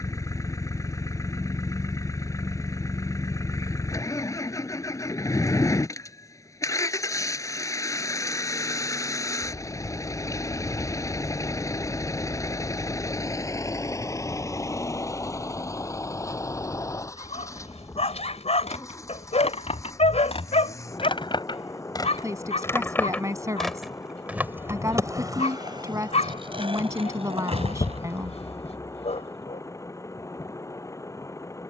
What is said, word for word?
Placed expressly at my service. I got up quickly, dressed, and went into the lounge.